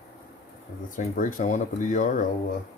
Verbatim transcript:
If the thing breaks and I want up in the E R, I'll uh,